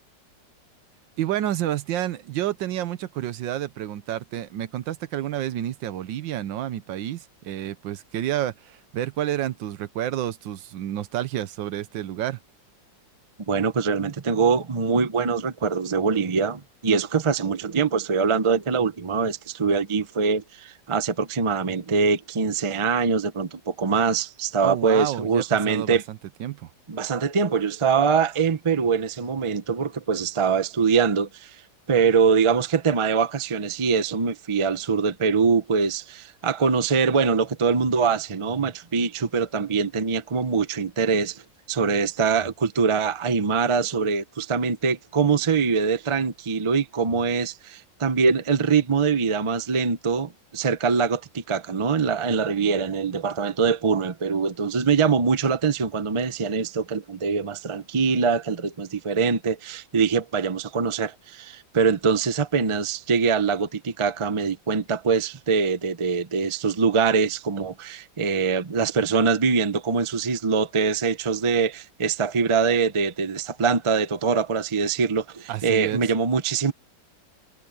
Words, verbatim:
Y bueno, Sebastián, yo tenía mucha curiosidad de preguntarte, me contaste que alguna vez viniste a Bolivia, ¿no? A mi país. Eh, pues quería ver cuáles eran tus recuerdos, tus nostalgias sobre este lugar. Bueno, pues realmente tengo muy buenos recuerdos de Bolivia y eso que fue hace mucho tiempo. Estoy hablando de que la última vez que estuve allí fue hace aproximadamente quince años, de pronto un poco más. Oh, Estaba pues wow, ya ha pasado justamente bastante tiempo. bastante tiempo. Yo estaba en Perú en ese momento porque pues estaba estudiando, pero digamos que en tema de vacaciones y eso me fui al sur del Perú, pues a conocer, bueno, lo que todo el mundo hace, ¿no? Machu Picchu, pero también tenía como mucho interés sobre esta cultura aymara, sobre justamente cómo se vive de tranquilo y cómo es también el ritmo de vida más lento cerca al lago Titicaca, ¿no? En la, en la Riviera, en el departamento de Puno, en Perú. Entonces me llamó mucho la atención cuando me decían esto, que la gente vive más tranquila, que el ritmo es diferente, y dije, vayamos a conocer. Pero entonces apenas llegué al lago Titicaca me di cuenta pues de, de, de, de estos lugares como eh, las personas viviendo como en sus islotes hechos de esta fibra de, de, de- de esta planta de totora, por así decirlo. Así Eh, me es. llamó muchísimo